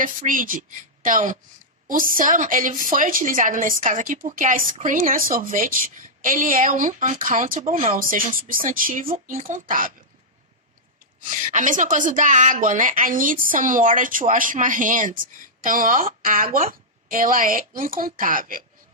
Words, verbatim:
Freed. Então, o some, ele foi utilizado nesse caso aqui porque a screen, né, sorvete, ele é um uncountable noun, ou seja, um substantivo incontável. A mesma coisa da água, né? I need some water to wash my hands. Então, ó, água, ela é incontável.